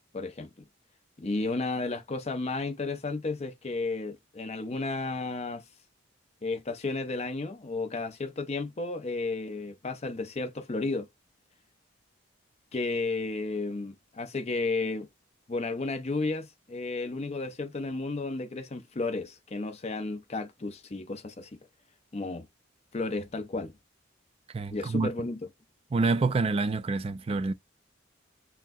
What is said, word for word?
por ejemplo. Y una de las cosas más interesantes es que en algunas eh, estaciones del año o cada cierto tiempo eh, pasa el desierto florido, que mm, hace que con algunas lluvias eh, el único desierto en el mundo donde crecen flores, que no sean cactus y cosas así, como flores tal cual. Que Y es como súper bonito. una época en el año crecen flores.